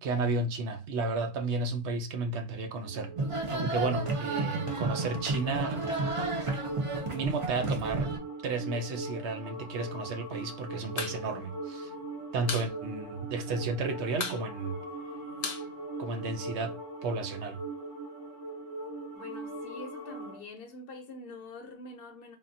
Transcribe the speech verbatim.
que han habido en China. Y la verdad también es un país que me encantaría conocer. Aunque bueno, eh, conocer China mínimo te va a tomar tres meses si realmente quieres conocer el país, porque es un país enorme. Tanto en de extensión territorial como en, como en densidad poblacional. Bueno, sí, eso también es un país enorme, enorme, enorme.